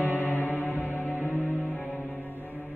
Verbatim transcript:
(no speech)